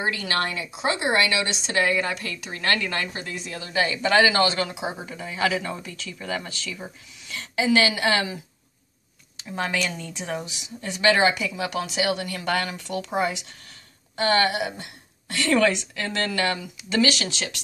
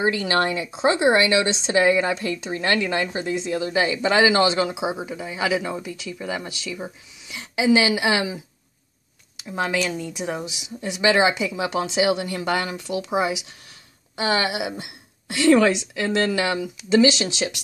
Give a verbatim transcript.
thirty-nine at Kroger I noticed today, and I paid three ninety-nine for these the other day. But I didn't know I was going to Kroger today. I didn't know it would be cheaper, that much cheaper. And then, um, my man needs those. It's better I pick them up on sale than him buying them full price. Um, anyways, and then, um, the Mission chips.